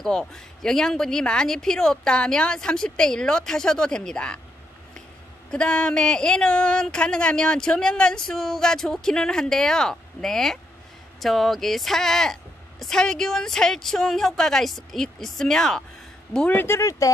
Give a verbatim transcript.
영양분이 많이 필요 없다 하면 삼십 대 일로 타셔도 됩니다. 그 다음에 얘는 가능하면 저면간수가 좋기는 한데요. 네, 저기 살, 살균, 살충 효과가 있, 있으며 물들을 때